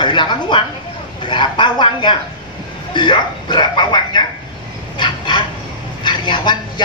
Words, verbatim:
Kehilangan uang? Berapa uangnya? Iya, berapa uangnya? Kata karyawan